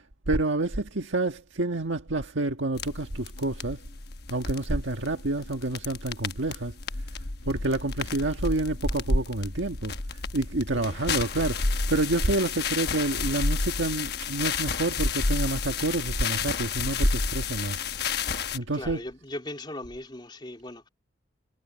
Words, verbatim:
Pero a veces quizás tienes más placer cuando tocas tus cosas, aunque no sean tan rápidas, aunque no sean tan complejas, porque la complejidad eso viene poco a poco con el tiempo y, y trabajándolo, claro. Pero yo soy de los que creo que la música no es mejor porque tenga más acordes o sea más rápido, sino porque expresa más. Entonces, claro, yo, yo pienso lo mismo, sí, bueno.